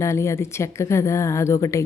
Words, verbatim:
అది చెక్క కదా, అదొకటి